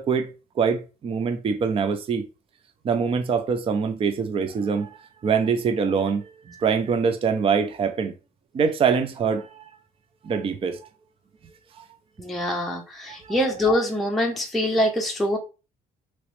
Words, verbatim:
Quite, quiet moment people never see. The moments after someone faces racism, when they sit alone, trying to understand why it happened. That silence hurt the deepest. Yeah, yes, those moments feel like a storm